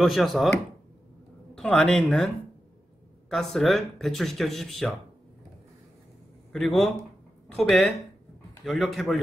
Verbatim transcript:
누르셔서 통 안에 있는 가스를 배출시켜 주십시오. 그리고 톱에 연료 캡을